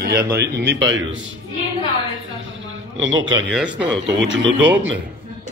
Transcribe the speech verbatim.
Я на, не боюсь. Ей нравится. Ну, конечно, это очень удобно.